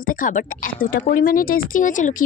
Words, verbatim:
খাবারটা এতটা পরিমাণে টেস্টি হয়েছিল কি